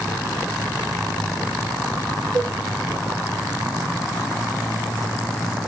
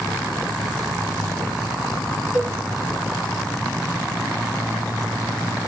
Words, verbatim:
(no speech)